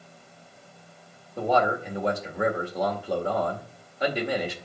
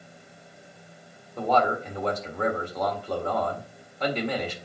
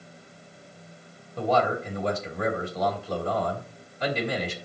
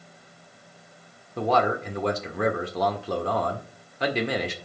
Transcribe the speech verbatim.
The water in the western rivers long flowed on, undiminished